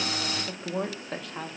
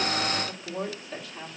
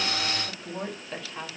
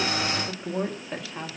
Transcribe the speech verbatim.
the fourth that has